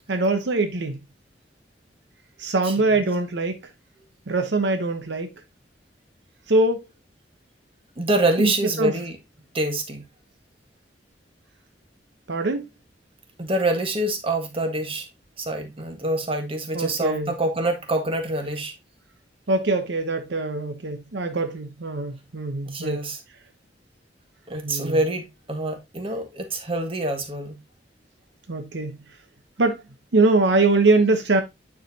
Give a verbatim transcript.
And also idli. Sambar I don't like. Rasam I don't like. So The in relish is case of very tasty. pardon? The relishes of the dish side, the side dish which is served, the Okay. coconut coconut relish. Okay, okay, that uh, okay. I got you. Uh, hmm right. Yes, it's Hmm. very uh, you know it's healthy as well. Okay. But you know, I only understand.